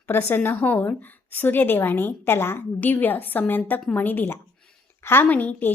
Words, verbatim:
प्रसन्न होऊन सूर्यदेवाने त्याला दिव्य समयंतक मणी दिला. हा मणी